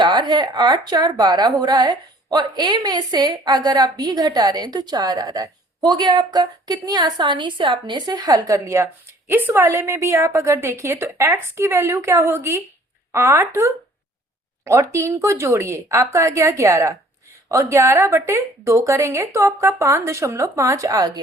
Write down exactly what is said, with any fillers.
चार है, आठ चार बारह हो रहा है, और ए में से अगर आप बी घटा रहे हैं तो चार आ रहा है। हो गया आपका, कितनी आसानी से आपने इसे हल कर लिया। इस वाले में भी आप अगर देखिए तो x की वैल्यू क्या होगी, आठ और तीन को जोड़िए, आपका आ गया ग्यारह, और ग्यारह बटे दो करेंगे तो आपका पांच दशमलव पांच आ गया।